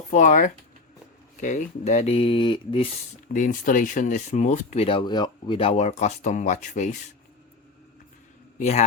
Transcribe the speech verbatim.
far, okay, that the this the installation is smooth with our with our custom watch face. We have